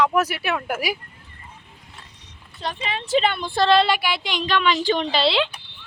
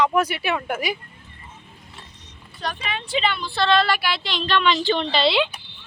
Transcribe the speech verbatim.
ఆపోజిటే ఉంటుంది. So friends ఇక్కడ ముసలోళ్ళకి అయితే ఇంకా మంచిగా ఉంటుంది.